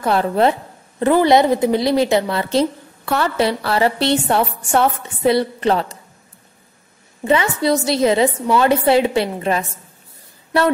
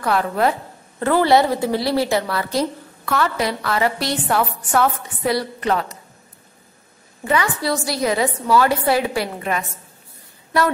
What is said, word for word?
carver, ruler with millimeter marking, cotton or a piece of soft silk cloth. Grasp used here is modified pen grasp.